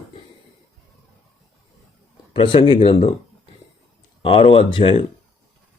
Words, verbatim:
ప్రసంగి గ్రంథం ఆరో అధ్యాయం